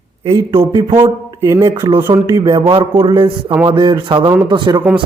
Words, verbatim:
এই টোপিফোর্ট এনএক্স লোশনটি ব্যবহার করলে আমাদের সাধারণত সেরকম